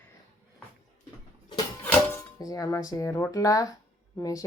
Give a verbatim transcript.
પછી આમાં છે રોટલા, મેં